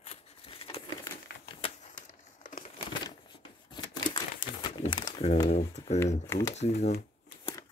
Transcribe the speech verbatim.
Такая, такая инфузия.